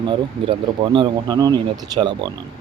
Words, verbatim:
ఉన్నారు మీరందరూ బాగున్నారు అనుకుంటున్నాను. నేనైతే చాలా బాగున్నాను.